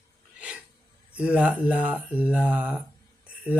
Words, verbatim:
La, la, la,